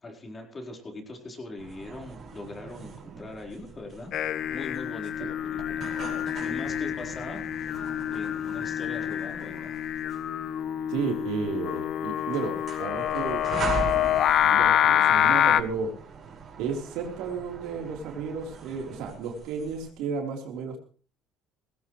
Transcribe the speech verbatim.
Al final, pues los poquitos que sobrevivieron lograron encontrar ayuda, ¿verdad? Muy, muy bonita la película. Y más que es basada en una historia real, ¿verdad? Sí, y, y bueno, ahora que, pero es cerca de donde los arrieros, eh, o sea, los Keynes queda más o menos